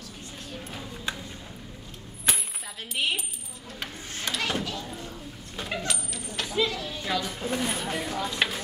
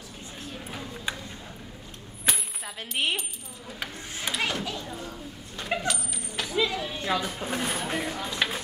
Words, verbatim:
seventy. Here, I'll just put one in there.